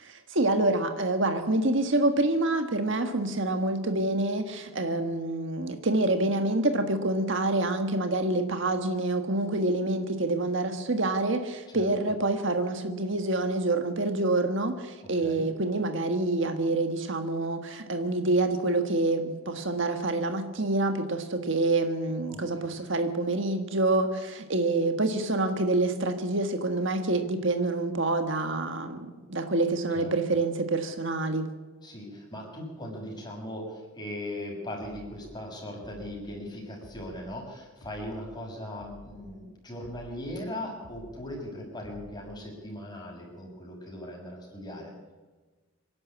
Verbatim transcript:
Sì, allora, ehm, guarda, come ti dicevo prima, per me funziona molto bene, ehm, tenere bene a mente, proprio contare anche magari le pagine o comunque gli elementi che devo andare a studiare per Certo, poi fare una suddivisione giorno per giorno e okay. quindi magari avere, diciamo, ehm, un'idea di quello che posso andare a fare la mattina piuttosto che, mhmm, cosa posso fare il pomeriggio. E poi ci sono anche delle strategie secondo me che dipendono un po' da da quelle che sono le Certo. preferenze personali. Sì, ma tu quando diciamo, ehm, parli di questa sorta di pianificazione, no, fai una cosa, mhmm, giornaliera oppure ti prepari un piano settimanale con quello che dovrai andare a studiare?